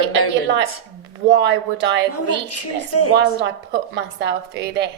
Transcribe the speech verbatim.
And you're like, why would I agree to this? this? Why would I put myself through this?